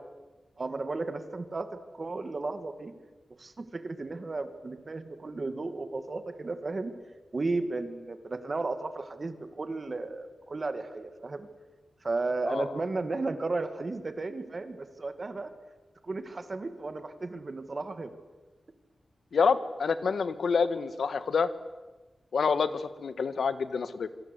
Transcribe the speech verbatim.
اه ما انا بقول لك انا استمتعت بكل لحظه فيه، وخصوصا فكره ان احنا بنتناقش بكل هدوء وبساطه كده فاهم، وبنتناول اطراف الحديث بكل بكل اريحيه فاهم. فانا اه اتمنى ان احنا نكرر الحديث ده تاني فاهم، بس وقتها بقى تكون اتحسمت وانا بحتفل بان صلاح واخدها. يا رب، انا اتمنى من كل قلبي ان صلاح ياخدها. وانا والله اتبسطت اني اتكلمت معاك جدا يا صديقي.